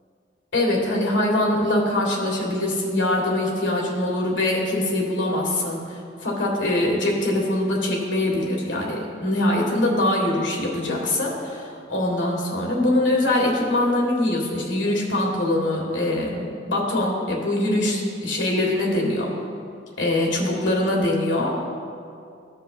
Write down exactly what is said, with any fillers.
Evet, hani hayvanla karşılaşabilirsin, yardıma ihtiyacın olur ve kimseyi bulamazsın. Fakat e, cep telefonu da çekmeyebilir. Yani nihayetinde dağ yürüyüşü yapacaksın. Ondan sonra bunun özel ekipmanlarını giyiyorsun. İşte yürüyüş pantolonu, e, baton, e, bu yürüyüş şeylerine deniyor. E, çubuklarına deniyor.